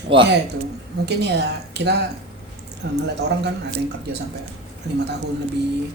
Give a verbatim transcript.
Wah. Ya itu mungkin ya kita ngeliat orang kan ada yang kerja sampai lima tahun lebih